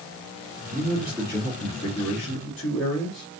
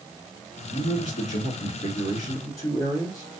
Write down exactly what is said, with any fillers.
Do you notice the general configuration of the two areas?